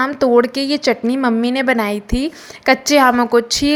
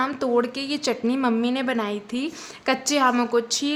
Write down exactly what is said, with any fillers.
आम तोड़ के ये चटनी मम्मी ने बनाई थी कच्चे आमों को छील